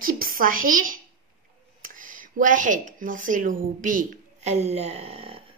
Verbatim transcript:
التركيب الصحيح: واحد، نصله